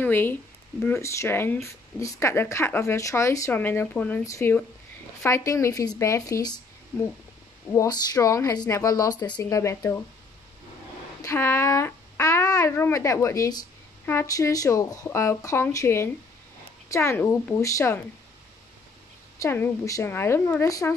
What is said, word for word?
Anyway, brute strength. Discard a card of your choice from an opponent's field. Fighting with his bare fist. Was strong, has never lost a single battle. 他 ah, I don't know what that word is. 他吃手呃空拳，战无不胜。战无不胜 I don't know, that sounds